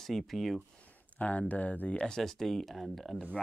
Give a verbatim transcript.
C P U and uh, the S S D and, and the RAM.